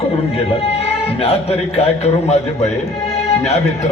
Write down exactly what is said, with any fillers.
करून गेला. म्या तरी काय करू माझे बाई, म्या भित्र